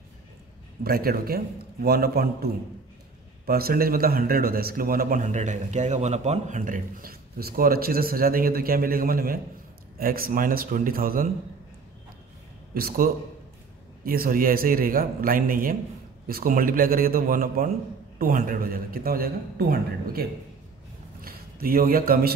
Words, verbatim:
Bracket okay one upon two, percentage मतलब hundred होता है, इसके लिए वन अपॉन हंड्रेड आएगा, क्या आएगा वन अपॉन हंड्रेड। तो इसको और अच्छे से सजा देंगे तो क्या मिलेगा मन में एक्स माइनस ट्वेंटी थाउजेंड, इसको ये सॉरी ऐसे ही रहेगा, लाइन नहीं है, इसको मल्टीप्लाई करेंगे तो वन अपॉन टू हंड्रेड हो जाएगा, कितना हो जाएगा टू हंड्रेड ओके। तो ये हो गया कमीशन